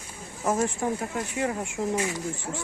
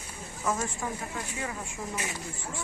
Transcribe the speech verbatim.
Але ж там така черга, що на вулицю.